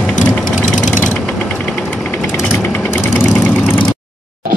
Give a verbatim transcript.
(no speech)